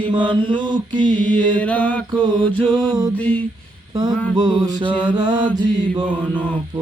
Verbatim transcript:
মান লুকিয়ে রাখো যদি থাকবো সারা জীবন।